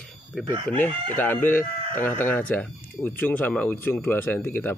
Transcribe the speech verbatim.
bibit benih kita ambil tengah-tengah aja, ujung sama ujung dua sentimeter kita